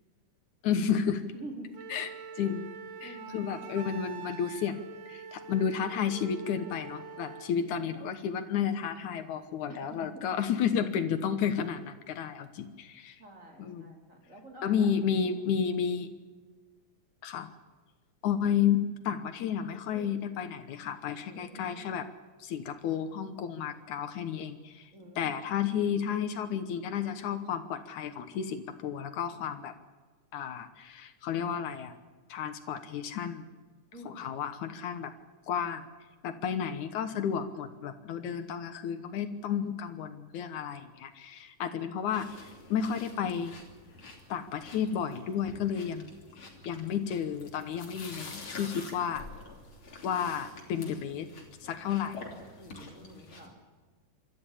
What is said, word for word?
อืมจริงคือแบบเออมันมันมันดูเสี่ยงถ้ามันดูท้าทายชีวิตเกินไปเนาะแบบชีวิตตอนนี้เราก็คิดว่าน่าจะท้าทายพอควรแล้วเราก็ไม่จำเป็นจะต้องเป็นขนาดนั้นก็ได้เอาจริงใช่อืมใช่ค่ะแล้วคุณอ้อแล้วมีมล่ะคะมีมีมีค่ะออยต่างประเทศอะไม่ค่อยได้ไปไหนเลยค่ะไปแค่ใกล้ๆแค่แบบสิงคโปร์ฮ่องกงมาเก๊าแค่นี้เองอืแต่ถ้าที่มถ้าให้ชอบจริงๆก็น่าจะชอบความปลอดภัยของที่สิงคโปร์แล้วก็ความแบบอ่าเขาเรียกว่าอะไรอะ transportation อืมของเขาอะค่อนข้างแบบกว้างแบบไปไหนก็สะดวกหมดแบบเราเดินตอนกลางคืนก็ไม่ต้องกังวลเรื่องอะไรอย่างเงี้ยอาจจะเป็นเพราะว่าไม่ค่อยได้ไปต่างประเทศบ่อยด้วยก็เลยยังยังไม่เจอตอนนี้ยังไม่มีในที่คิดว่าว่าเป็น the best สักเท่าไหร่อืมค่ะ